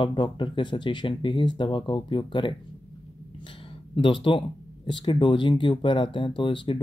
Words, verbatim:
आप डॉक्टर के सजेशन पे ही इस दवा का उपयोग करें। दोस्तों, इसके डोजिंग के ऊपर आते हैं तो इसकी